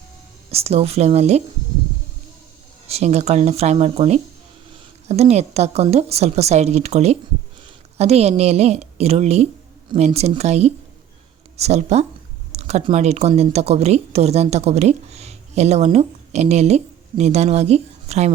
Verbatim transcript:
Slow ಫ್ಲೇಮಲ್ಲಿ ಶೇಂಗಾ ಕಾಳನ್ನ ಫ್ರೈ ಮಾಡ್ಕೊಳ್ಳಿ. ಅದನ್ನು ಎತ್ತಾಕೊಂಡು ಸ್ವಲ್ಪ ಸೈಡ್ಗೆ ಇಟ್ಕೊಳ್ಳಿ. ಅದೇ ಎಣ್ಣೆಯಲ್ಲಿ ಈರುಳ್ಳಿ, ಮೆಣಸಿನ್ಕಾಯಿ, ಸ್ವಲ್ಪ ಕಟ್ ಮಾಡಿ ಇಟ್ಕೊಂಡಂಥ ಕೊಬ್ಬರಿ, ತುರಿದಂಥ ಕೊಬ್ಬರಿ ಎಲ್ಲವನ್ನು ಎಣ್ಣೆಯಲ್ಲಿ ನಿಧಾನವಾಗಿ ಫ್ರೈ